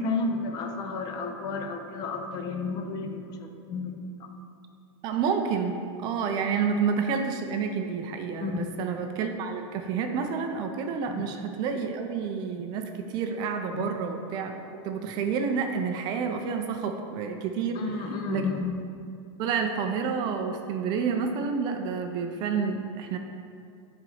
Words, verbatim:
فعلا بتبقى سهر أو بار أو كده أكتر يعني هما دول اللي بيبقوا شادين جدًا. أ ممكن آه، يعني أنا ما ما دخلتش الأماكن دي الحقيقة، بس إمم. أنا باتكلم على الكافيهات مثلًا أو كده لأ، مش هتلاقي أوي ناس كتير قاعدة برّه وبتاع، كنت متخيلة لأ، إن الحياة هيبقى فيها صخب كتير، إمم، لكن إمم. طلع القاهرة وإسكندرية مثلًا لأ، ده ب فعلًا إحنا